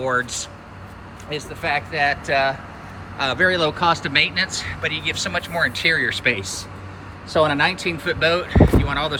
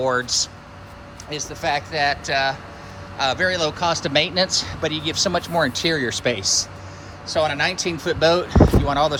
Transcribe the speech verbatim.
boards is the fact that uh, uh, very low cost of maintenance, but you give so much more interior space. So on a nineteen foot boat, you want all the